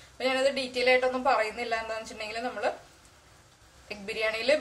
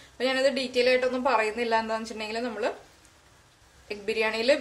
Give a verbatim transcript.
അപ്പൊ ഞാനത് ഡീറ്റെയിൽ ആയിട്ടൊന്നും പറയുന്നില്ല. എന്താണെന്ന് വെച്ചിട്ടുണ്ടെങ്കിൽ നമ്മള് എഗ് ബിരിയാണിയിൽ